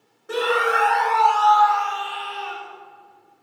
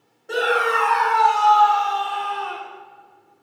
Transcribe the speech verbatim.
(no speech)